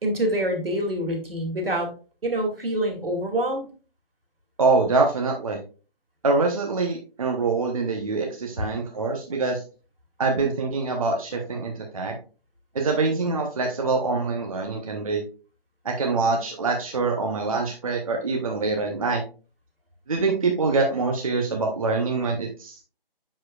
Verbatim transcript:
into their daily routine without, you know, feeling overwhelmed? Oh, definitely. I recently enrolled in the U X design course because I've been thinking about shifting into tech. It's amazing how flexible online learning can be. I can watch lecture on my lunch break or even later at night. Do you think people get more serious about learning when it's